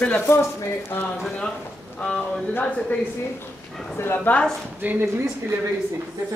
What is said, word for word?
C'est la fosse, mais en général, en général c'était ici. C'est la base d'une église qu'il y avait ici.